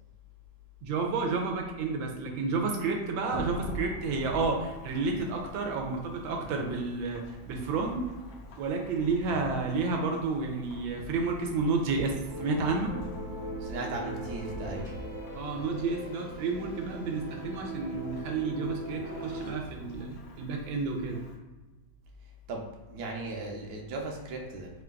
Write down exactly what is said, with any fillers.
جافا جافا باك اند بس، لكن جافا سكريبت بقى، جافا سكريبت هي اه ريليتد اكتر او مرتبطه اكتر بال بالفرونت، ولكن ليها ليها برضو يعني فريم ورك اسمه نوت جي اس، سمعت عنه؟ سمعت عنه كتير تقريبا. اه نوت جي اس دوت فريم ورك بقى بنستخدمه عشان نخلي جافا سكريبت تخش بقى في الباك اند وكده. طب يعني الجافا سكريبت ده